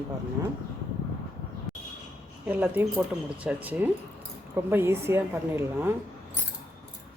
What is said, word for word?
பாருங்கள், எல்லாத்தையும் போட்டு முடிச்சாச்சு. ரொம்ப ஈஸியாக பண்ணிடலாம்.